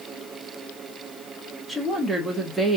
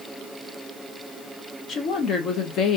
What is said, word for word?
She wondered with a vague